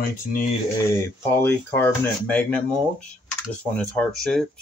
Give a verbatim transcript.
Going to need a polycarbonate magnet mold. This one is heart-shaped.